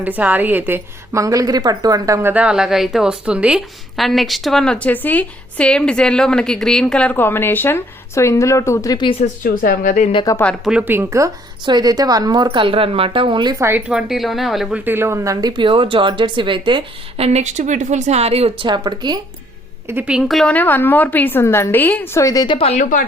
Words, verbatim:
శారీ అయితే మంగళగిరి పట్టు అంటాం కదా, అలాగైతే వస్తుంది. అండ్ నెక్స్ట్ వన్ వచ్చేసి సేమ్ డిజైన్ లో మనకి గ్రీన్ కలర్ కాంబినేషన్. సో ఇందులో టూ త్రీ పీసెస్ చూసాం కదా ఇందాక, పర్పుల్ పింక్. సో ఇదైతే వన్ మోర్ కలర్ అనమాట. ఓన్లీ ఫైవ్ ట్వంటీలోనే అవైలబిలిటీలో ఉందండి, ప్యూర్ జార్జెట్స్ ఇవైతే. అండ్ నెక్స్ట్ బ్యూటిఫుల్ శారీ వచ్చేప్పటికి ఇది పింక్ లోనే వన్ మోర్ పీస్ ఉందండి. సో ఇదైతే పళ్ళు పాట